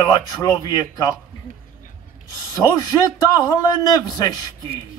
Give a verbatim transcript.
člověka. Cože tahle nevřeští?